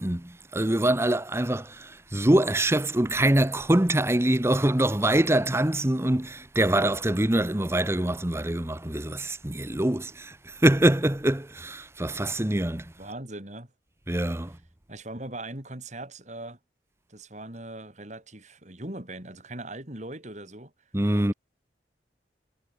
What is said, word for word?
Also wir waren alle einfach so erschöpft und keiner konnte eigentlich noch, noch weiter tanzen und der war da auf der Bühne und hat immer weitergemacht und weitergemacht und wir so, was ist denn hier los? War faszinierend. Wahnsinn, ne? Ja. Ich war mal bei einem Konzert, äh, das war eine relativ junge Band, also keine alten Leute oder so. Hm.